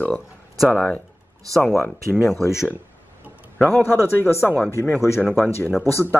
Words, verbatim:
折，再来上腕平面回旋。然后它的这个上腕平面回旋的关节呢，不是单